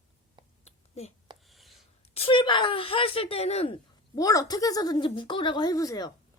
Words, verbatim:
네. 출발하실 때는 뭘 어떻게 해서든지 묶어오라고 해보세요.